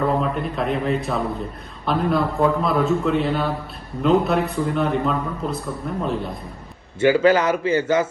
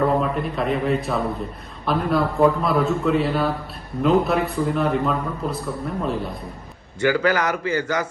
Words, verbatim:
કરવા માટેની કાર્યવાહી ચાલુ છે અને કોર્ટમાં રજૂ કરી એના નવ તારીખ સુધીના રિમાન્ડ પણ પોલીસ કસ્ટડીને મળેલા છે. ઝડપેલા આરોપી એજાઝ